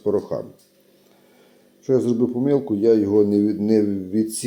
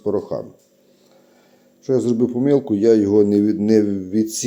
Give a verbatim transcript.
порохами. Що я зробив помилку, я його не, не відсів.